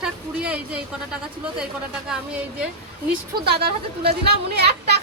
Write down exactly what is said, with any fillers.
কুড়িয়ে এই যে এই কটা টাকা ছিল, তো এই কটা টাকা আমি এই যে নিষ্ঠুর দাদার হাতে তুলে দিলাম। উনি এক টাকা